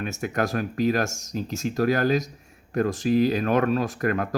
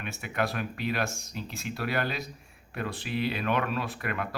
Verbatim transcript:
en este caso en piras inquisitoriales, pero sí en hornos crematorios.